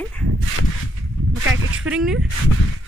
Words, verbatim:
Maar kijk, ik spring nu.